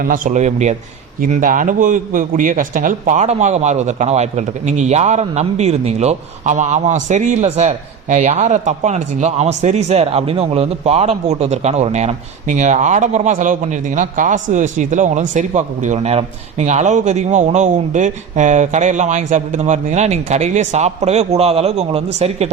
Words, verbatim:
எல்லாம் சொல்லவே முடியாது. இந்த அனுபவிக்கக்கூடிய கஷ்டங்கள் பாடமாக மாறுவதற்கான வாய்ப்புகள் இருக்குது. நீங்கள் யாரை நம்பி இருந்தீங்களோ அவன் அவன் சரியில்லை சார், யாரை தப்பாக நினச்சிங்களோ அவன் சரி சார் அப்படின்னு உங்களை வந்து பாடம் போட்டுவதற்கான ஒரு நேரம். நீங்கள் ஆடம்பரமாக செலவு பண்ணியிருந்தீங்கன்னா காசு விஷயத்தில் உங்களை வந்து சரி பார்க்கக்கூடிய ஒரு நேரம். நீங்கள் அளவுக்கு அதிகமாக உணவு உண்டு கடையெல்லாம் வாங்கி சாப்பிட்டுட்டு இந்த மாதிரி இருந்தீங்கன்னா நீங்கள் கடையிலே சாப்பிடவே கூடாத அளவுக்கு உங்களை வந்து சரி கட்ட